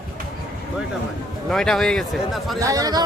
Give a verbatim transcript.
নয়টা হয়ে গেছে।